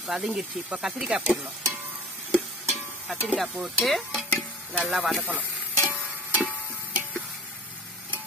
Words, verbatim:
வதங்கிடுச்சு. இப்போ கத்திரிக்காய் போடணும். கத்திரிக்காய் போட்டு நல்லா வதக்கணும்.